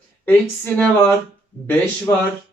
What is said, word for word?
Eksi ne var? beş var.